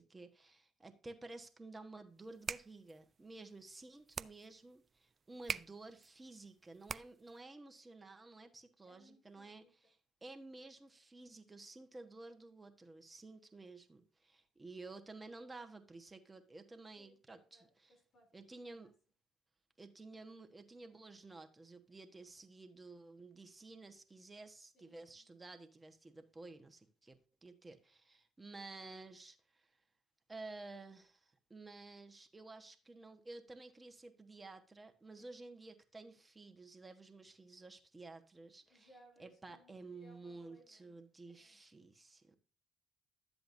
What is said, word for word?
porque até parece que me dá uma dor de barriga. Mesmo, eu sinto mesmo uma dor física. Não é, não é emocional, não é psicológica, não é... É mesmo física. Eu sinto a dor do outro, eu sinto mesmo. E eu também não dava, por isso é que eu, eu também... Pronto, eu tinha... Eu tinha, eu tinha boas notas, eu podia ter seguido medicina se quisesse, se tivesse estudado e tivesse tido apoio, não sei o que podia ter, mas, uh, mas eu acho que não, eu também queria ser pediatra, mas hoje em dia que tenho filhos e levo os meus filhos aos pediatras, epá, é muito difícil.